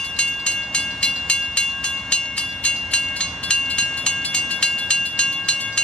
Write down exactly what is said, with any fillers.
(no speech)